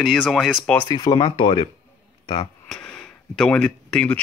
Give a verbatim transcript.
organizam a resposta inflamatória, tá? Então ele tem do